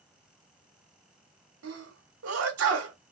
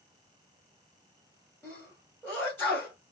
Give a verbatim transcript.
(no speech)